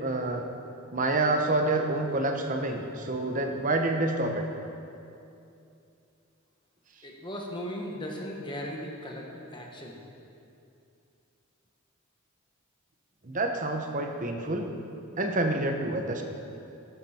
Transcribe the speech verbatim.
uh, Maya saw their own collapse coming. So then, why did they stop it? It was knowing doesn't guarantee collective action. That sounds quite painful and familiar too at the same time.